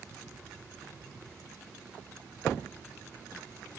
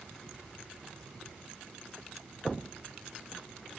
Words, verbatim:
(no speech)